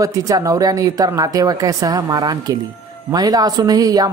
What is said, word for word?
व तिच्या नवऱ्याने इतर नातेवाईकांसह मारहाण केली. महिला असूनही या